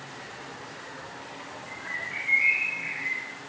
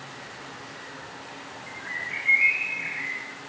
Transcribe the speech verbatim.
(no speech)